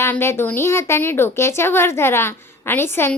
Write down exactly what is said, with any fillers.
तांब्या दोन्ही हाताने डोक्याच्या वर धरा आणि